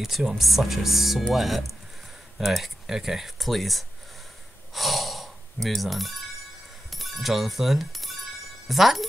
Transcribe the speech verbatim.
too. I'm such a sweat. Okay, okay, please. Muzan. Jonathan? Is that